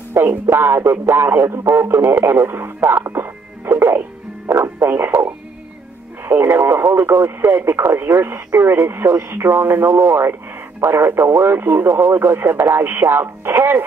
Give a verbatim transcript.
thank God that God has broken it and it stops today. And I'm thankful. Amen. And as the Holy Ghost said, because your spirit is so strong in the Lord, but her, the words through the Holy Ghost said, but I shall cancel